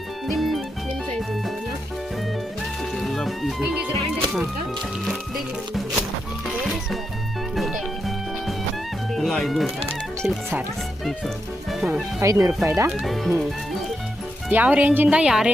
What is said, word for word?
ನಿಮ್ ನಿಮ್ ಸೈಜ್ ಉಂಟಲ್ಲ ಎಲ್ಲ ಇದು ನಿಮಗೆ ಗ್ರ್ಯಾಂಡ್ ಬೇಕಾ ಡೈಲಿ ಡೈಲಿ ಎಲ್ಲ ಇದು ಸಿಲ್ಕ್ ಸಾರೀಸ್ ಹ್ಞೂ ಐದುನೂರು ರೂಪಾಯಿದಾ ಹ್ಞೂ ಯಾವ ರೇಂಜಿಂದ ಯಾವ